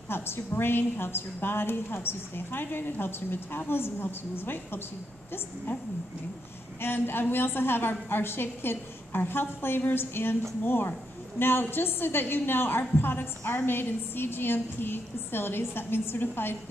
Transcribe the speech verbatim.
Helps your brain, helps your body, helps you stay hydrated, helps your metabolism, helps you lose weight, helps you just everything. And um, we also have our, our Shape Kit, our health flavors, and more. Now, just so that you know, our products are made in C G M P facilities. That means certified